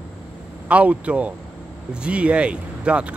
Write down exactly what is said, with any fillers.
auto v a dot